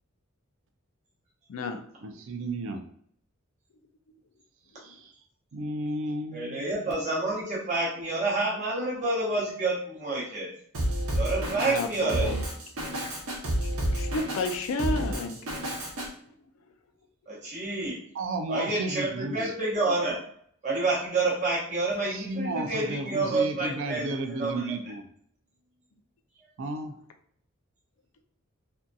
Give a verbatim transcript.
Na asilimia پلیر تا زمانی که فکت میاره حق نداره گاده بازی بیاد تو مایکش، داره فکت میاره. قشنگ چی؟ اگه چرت و پرت بگه آره، ولی وقتی داره فکت میاره من میتونی بگه دیگه آقا فکت میاره.